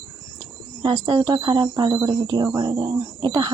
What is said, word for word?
রাস্তা দুটো খারাপ, ভালো করে ভিডিও করা যায় না। এটা